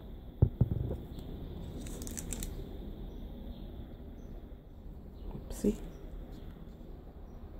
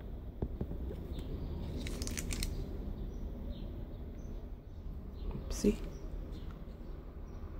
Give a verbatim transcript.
See?